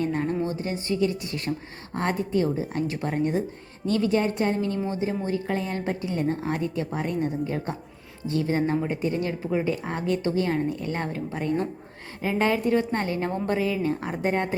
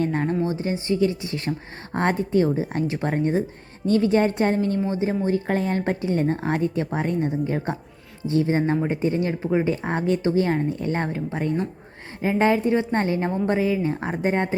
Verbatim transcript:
എന്നാണ് മോതിരം സ്വീകരിച്ച ശേഷം ആദിത്യയോട് അഞ്ജു പറഞ്ഞത്. നീ വിചാരിച്ചാലും ഇനി മോതിരം ഊരിക്കളയാൻ പറ്റില്ലെന്ന് ആദിത്യ പറയുന്നതും കേൾക്കാം. ജീവിതം നമ്മുടെ തിരഞ്ഞെടുപ്പുകളുടെ ആകെ തുകയാണെന്ന് എല്ലാവരും പറയുന്നു. രണ്ടായിരത്തി ഇരുപത്തിനാല് നവംബർ ഏഴിന് അർദ്ധരാത്രി